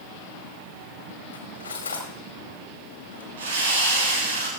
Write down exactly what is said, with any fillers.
(no speech)